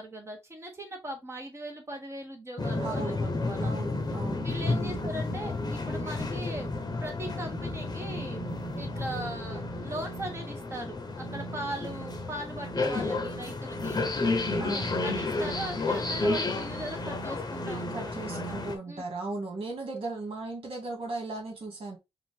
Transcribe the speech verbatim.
కదా! చిన్న చిన్న పాపం ఐదు వేలు పది వేలు ఉద్యోగాలు అవును. వాళ్ళకి వాళ్ళకి. అవును. వీళ్ళేం చేస్తారంటే ఇప్పుడు మనకి ప్రతి కంపెనీకి ఇట్లా లోన్స్ అనేది ఇస్తారు. అక్కడ పాలు, పాలు పట్టే వాళ్ళకి, రైతులకి Destination is అవును. అది ఇస్తారు. Framebridge అది North కట్టడం వల్ల Station. ముందు నెల కట్టేసుకుంటా కట్ ఉంటారు. చేసుకుంటూ హ్మ్. ఉంటారు. అవును. నేను దగ్గర మా ఇంటి దగ్గర కూడా ఇలానే చూసాను.